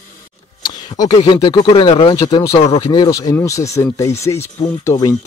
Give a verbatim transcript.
Ok, gente, Coco en la revancha tenemos a los rojinegros en un sesenta y seis punto veinte.